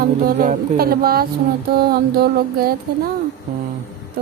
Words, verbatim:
हम दो लोग कल बात सुनो तो हम दो लोग गए थे ना